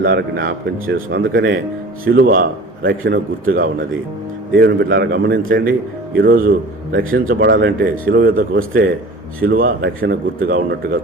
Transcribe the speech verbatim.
బిడ్డలారా జ్ఞాపకం చేస్తూ, అందుకనే సిలువ రక్షణ గుర్తుగా ఉన్నది. దేవుని బిడ్డలారా గమనించండి, ఈరోజు రక్షించబడాలంటే సిలువ యొద్దకు వస్తే సిలువ రక్షణ గుర్తుగా ఉన్నట్టుగా